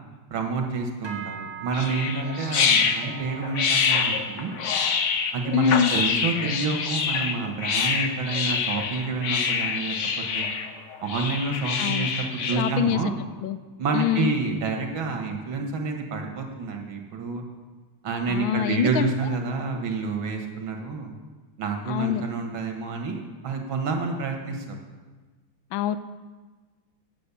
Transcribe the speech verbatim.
Promote చేస్తూ ఉంటారు. మనం ఏంటంటే ఆ బ్రాండ్ పేరు వింటాం కాబట్టి, అది మనకు తెలుసో తెలియకో మనం ఆ బ్రాండ్ ఎక్కడైనా షాపింగ్‌కి వెళ్ళినప్పుడు గానీ, లేకపోతే ఆన్‌లైన్‌లో షాపింగ్ అవును. చేసేటప్పుడు షాపింగ్ చూసామో, చేసేటప్పుడు. మనకి హ్మ్. డైరెక్ట్‌గా ఆ ఇన్‌ఫ్లూయెన్స్ అనేది పడిపోతుందండి. ఇప్పుడు ఆహ్, ఆ! నేనిక్కడ వీడియో ఎందుకంటే చూసాను గదా! వీళ్ళు వేసుకున్నారు. నాకు కూడా అవును. మంచిగానే ఉంటదేమో అని అది కొందామని ప్రయత్నిస్తారు. అవును.